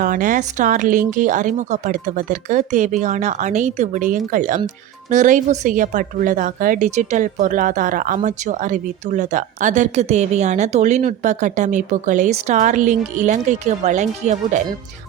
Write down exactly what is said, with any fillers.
ஸ்டார்லிங்கை அறிமுகப்படுத்துவதற்கு தேவையான அனைத்து விடயங்களும் நிறைவு செய்யப்பட்டுள்ளதாக டிஜிட்டல் பொருளாதார அமைச்சு அறிவித்துள்ளது. அதற்கு தேவையான தொழில்நுட்ப கட்டமைப்புகளை ஸ்டார்லிங்க் இலங்கைக்கு வழங்கியவுடன்